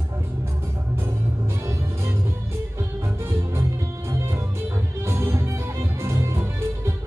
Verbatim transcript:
(no speech)